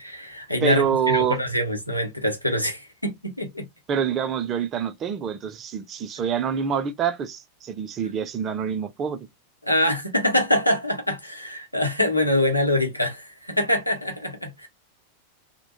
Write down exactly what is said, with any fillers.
Hay nada más que no pero, conocemos, no me enteras, pero sí. pero digamos, yo ahorita no tengo, entonces si, si soy anónimo ahorita, pues sería- seguiría siendo anónimo pobre. Ah, bueno, buena lógica.